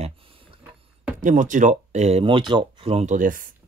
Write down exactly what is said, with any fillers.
で、もちろん、えー、もう一度フロントです。